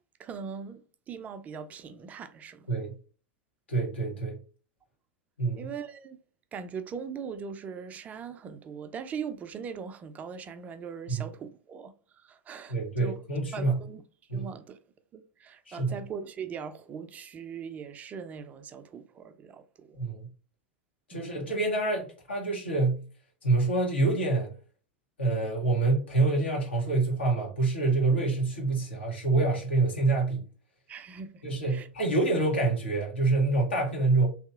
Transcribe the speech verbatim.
可能地貌比较平坦，是吗？对对对对，嗯因为感觉中部就是山很多，但是又不是那种很高的山川，就是小嗯，土坡，就对对，风区嘛，算风区嗯，嘛，对。然后再是的，过去一点儿湖区也是那种小土坡儿比较多。嗯。就是这边当然他就是怎么说呢，就有点呃，我们朋友经常常说的一句话嘛，不是这个瑞士去不起，而是威尔士更有性价比，就是它有点那种感觉，就是那种大片的那种。